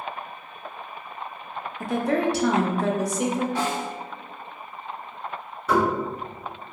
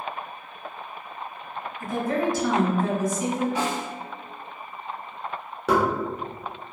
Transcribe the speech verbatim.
At that very time, God was secretly